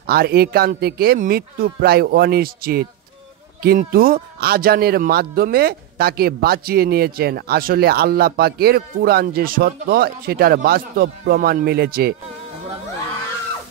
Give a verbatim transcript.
আর এখান থেকে মৃত্যু প্রায় অনিশ্চিত, কিন্তু আজানের মাধ্যমে তাকে বাঁচিয়ে নিয়েছেন। আসলে আল্লাহ পাকের কুরআন যে সত্য সেটার বাস্তব প্রমাণ মিলেছে।